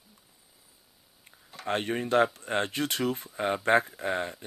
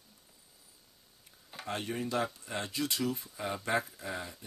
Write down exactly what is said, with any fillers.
uh, you're in the uh, YouTube uh, back uh,